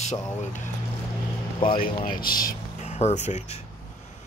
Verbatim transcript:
solid. Body line's perfect.